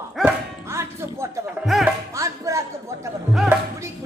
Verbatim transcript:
ஆட்சு போட்டவர், ஆட்புறாக்கு போட்டவர்,